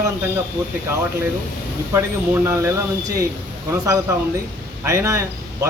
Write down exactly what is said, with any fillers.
విజయవంతంగా పూర్తి కావట్లేదు. ఇప్పటికీ మూడు నాలుగు నెలల నుంచి కొనసాగుతూ ఉంది. అయినా